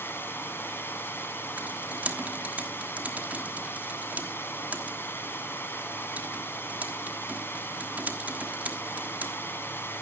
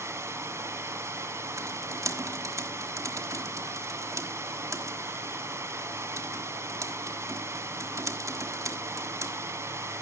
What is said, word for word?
(no speech)